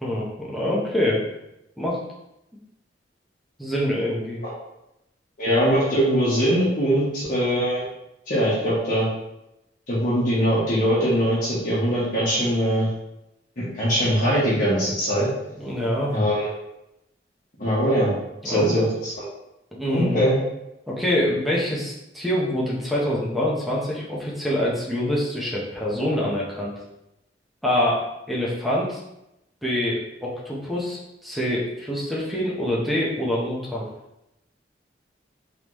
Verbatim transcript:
Hm, okay. Macht Sinn irgendwie. Ja, macht irgendwo Sinn und äh, tja, ich glaube, da, da wurden die, Neu- die Leute im neunzehnten. Jahrhundert ganz schön, äh, ganz schön high die ganze Zeit. Ja. Ähm, aber ja, sehr, sehr Okay. interessant. Okay. Mm, Okay, welches Tier wurde zwanzig neunundzwanzig offiziell als juristische Person anerkannt? A. Elefant, B. Oktopus, C. Flussdelfin oder D. Orang-Utan?